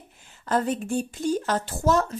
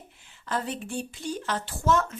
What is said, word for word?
avec des plis à trois